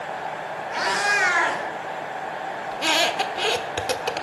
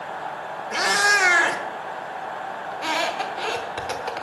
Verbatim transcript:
(no speech)